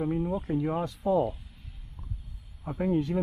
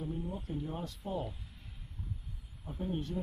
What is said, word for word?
I mean, what can you ask for? I think he's even